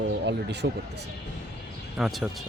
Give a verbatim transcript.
Already show করতেছে। আচ্ছা আচ্ছা।